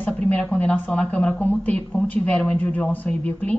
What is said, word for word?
essa primeira condenação na Câmara como, te, como tiveram Andrew Johnson e Bill Clinton.